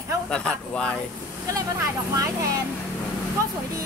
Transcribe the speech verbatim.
ตลาดวายก็เลยมาถ่ายดอกไม้แทนก็สวยดี